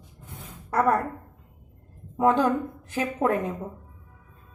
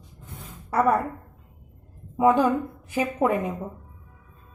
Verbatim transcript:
আবার মদন শেভ করে নেব।